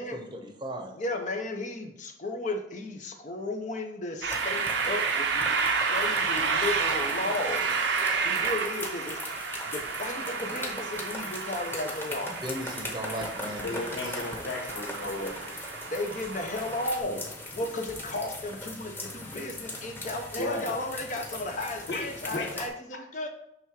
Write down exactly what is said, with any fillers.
thirty-five. Yeah, man, he screwing, he screwing the state up with crazy liberal laws. He really is. The fact that the businesses leave this out of that law. Businesses don't like that. They don't have no taxes or they getting the hell on. Well, because it costs them too much to do business in California. Y'all already got some of the highest franchise taxes in the country.